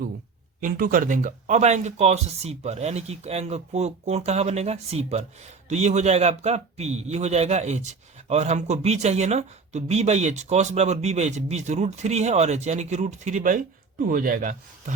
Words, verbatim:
Two into कर देंगे, अब आएंगे कॉस सी पर, यानी कि एंगल कोण कहाँ बनेगा सी पर, तो ये हो जाएगा आपका P, ये हो जाएगा H, और हमको B चाहिए ना, तो B बाई एच, कॉस बराबर B by H, beach root three है और H यानी कि रूट थ्री बाई टू हो जाएगा। तो